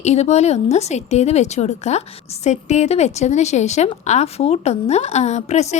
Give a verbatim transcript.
ഇതുപോലെ ഒന്ന് സെറ്റ് ചെയ്ത് വെച്ച് കൊടുക്കുക. സെറ്റ് ചെയ്ത് വെച്ചതിന് ശേഷം ആ ഫൂട്ടൊന്ന് പ്രസ്